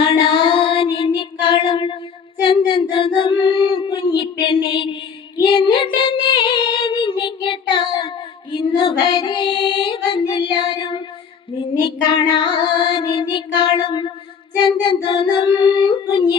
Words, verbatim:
കാണാൻ എന്നെക്കാളും ചന്തം കുഞ്ഞിപ്പെണ്ണെ എന്നിട്ട് നിന്നെ കേട്ടാൽ ഇന്നു വരെ വന്നില്ലാരും നിന്നെ കാണാൻ എന്നെക്കാളും ചന്തം കുഞ്ഞി